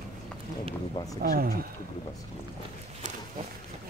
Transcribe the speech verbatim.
O, grubasek, szybciutko grubasek.